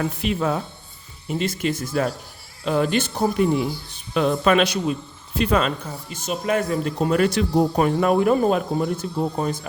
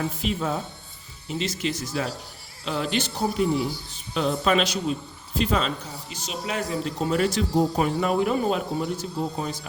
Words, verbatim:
and FIFA in this case is that uh, this company uh, partnership with FIFA and C A F, it supplies them the commemorative gold coins. Now we don't know what commemorative gold coins